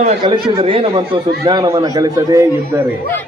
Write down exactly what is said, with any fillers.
ಕಲಿಸಿದರೆ ಏನು ಬಂತು, ಸುಜ್ಞಾನವನ್ನು ಕಲಿಸದೇ ಇದ್ದರೆ